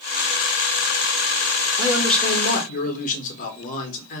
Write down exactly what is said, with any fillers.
I understand not your illusions about lines and